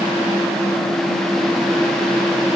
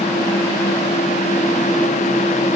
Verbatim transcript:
(no speech)